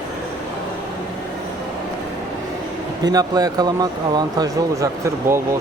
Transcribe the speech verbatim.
Pinakla yakalamak avantajlı olacaktır. Bol bol